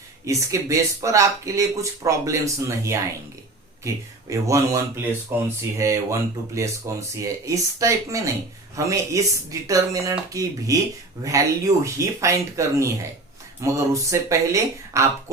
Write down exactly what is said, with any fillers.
इसके बेस पर आपके लिए कुछ प्रॉब्लम्स नहीं आएंगे कि ये वन वन प्लेस कौन सी है, वन टू प्लेस कौन सी है, इस टाइप में नहीं। हमें इस डिटर्मिनेंट की भी वैल्यू ही फाइंड करनी है, मगर उससे पहले आपको